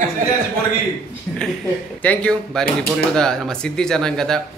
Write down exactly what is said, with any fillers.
thank you ಬಾರಿ ನೀವು ನಮ್ಮ ಸಿದ್ಧಿ ಜನಾಂಗದ